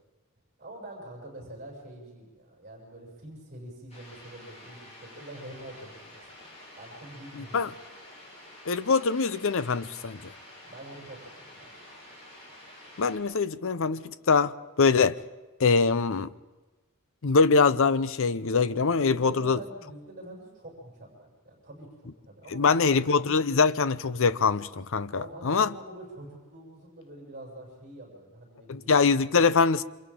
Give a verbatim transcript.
Ama ben kanka mesela şeyciyim ya. Yani böyle film serisiyle mesela böyle Harry Potter. Ben Harry Potter mı Yüzüklerin Efendisi sence? Ben Harry Potter. Ben de mesela Yüzüklerin Efendisi bir tık daha böyle eee böyle biraz daha beni şey güzel geliyor ama Harry Potter'da çok... Yüzüklerin Efendisi çok mükemmel. Yani tabii ki çok mükemmel. Ben de Harry Potter'ı izlerken de çok zevk almıştım kanka. Ama çocukluğumuzun da böyle biraz daha şeyi yapardı. Ya Yüzükler Efendisi